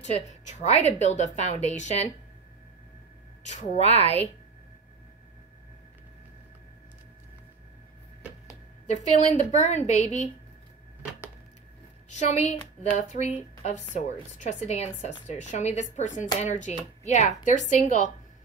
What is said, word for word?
to try to build a foundation. Try. They're feeling the burn, baby. Show me the Three of Swords. Trusted ancestors. Show me this person's energy. Yeah, they're single.